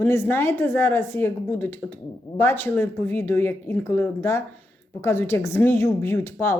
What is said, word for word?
Вони, знаєте, зараз, як будуть, от бачили по відео, як інколи, да, показують, як змію б'ють палкою.